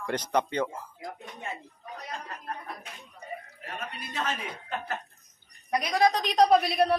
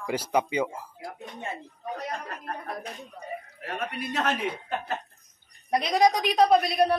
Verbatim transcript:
Prestapyo. Kaya pininyan. Kaya nga pininyan eh. Lagay ko na to dito, pabili ka na